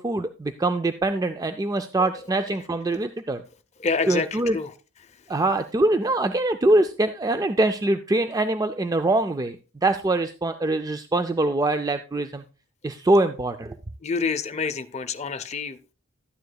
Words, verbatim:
food, become dependent, and even start snatching from their visitor. Yeah, To exactly tourists, true. uh, tourist, no, again, a tourist can unintentionally train animal in the wrong way. That's why respon- re- responsible wildlife tourism is so important. You raised amazing points, honestly.